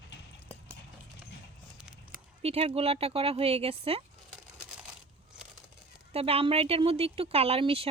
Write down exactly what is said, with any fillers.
পিঠার গোলাটা করা হয়ে গেছে। তবে আমরা এটার মধ্যে একটু কালার মিশাবো।